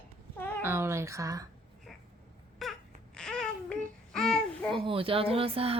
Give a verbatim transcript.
เอาอะไรคะโอ้โหจะเอาโทรศัพท์